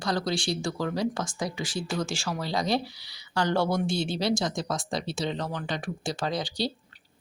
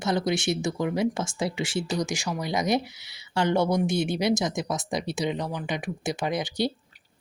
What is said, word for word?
ভালো করে সিদ্ধ করবেন। পাস্তা একটু সিদ্ধ হতে সময় লাগে। আর লবণ দিয়ে দিবেন যাতে পাস্তার ভিতরে লবণটা ঢুকতে পারে আর কি।